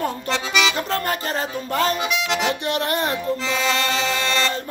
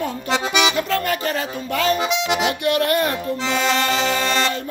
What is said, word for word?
Pronto, siempre me quiere tumbar, me quiere tumbar.